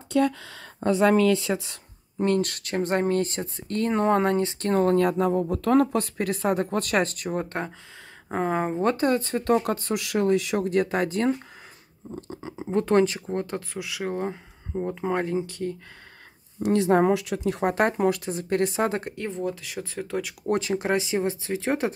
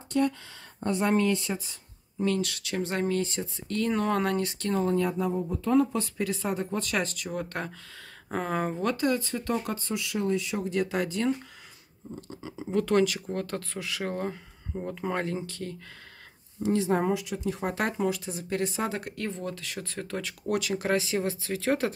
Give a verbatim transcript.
за месяц, меньше, чем за месяц. И, ну, она не скинула ни одного бутона после пересадок. Вот сейчас чего-то. Вот цветок отсушила, еще где-то один бутончик вот отсушила. Вот маленький. Не знаю, может, что-то не хватает, может, из-за пересадок. И вот еще цветочек. Очень красиво цветет.